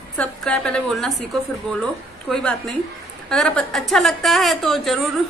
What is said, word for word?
Subscribe पहले बोलना सीखो फिर बोलो, कोई बात नहीं। अगर अच्छा लगता है तो जरूर